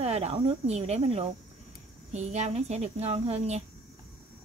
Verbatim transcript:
đổ nước nhiều để mình luộc thì rau nó sẽ được ngon hơn nha.